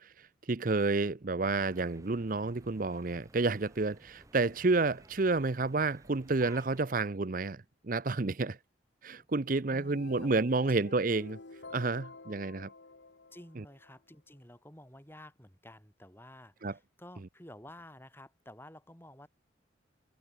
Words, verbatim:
ที่เคยแบบว่าอย่างรุ่นน้องที่คุณบอกเนี่ยก็อยากจะเตือนแต่เชื่อเชื่อไหมครับว่าคุณเตือนแล้วเขาจะฟังคุณไหมอะณตอนเนี้ยคุณคิดไหมคุณเหมือนเหมือนมองเห็นตัวเองอะฮะยังไงนะครับจริงอืมเลยครับจริงๆเราก็มองว่ายากเหมือนกันแต่ว่าครับก็อืมเผื่อว่านะครับแต่ว่าเราก็มองว่า